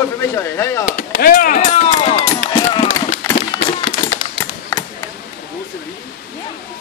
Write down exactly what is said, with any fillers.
Für Michael, hey ja! Hey ja! Hey ja!